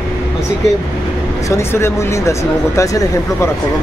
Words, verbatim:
Así que son historias muy lindas y Bogotá es el ejemplo para Colombia.